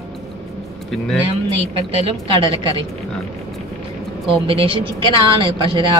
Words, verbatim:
പിന്നെ നെയ്പത്തലും കടലക്കറി combination chicken ആണ്, പക്ഷെ